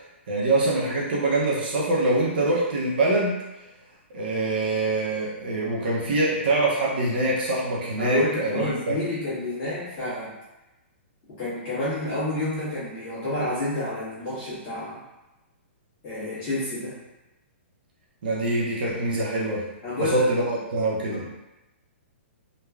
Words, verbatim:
يعني دي اصلا من الحاجات تبقى جامده في السفر، لو انت رحت البلد آه، آه، وكان في تعرف حد هناك، صاحبك هناك، هقول لك، اه قريبك. زميلي كان هناك ف وكان كمان من اول يوم ده كان يعتبر عازمنا على الماتش بتاع آه، تشيلسي ده. لا دي دي كانت ميزه حلوه، انا بقول اتبسطت لك بقى وقتها وكده.